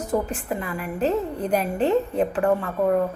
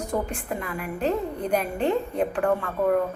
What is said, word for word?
చూపిస్తున్నానండి. ఇదండి ఎప్పుడో మాకు